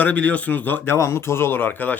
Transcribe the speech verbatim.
Biliyorsunuz da devamlı toz olur arkadaşlar.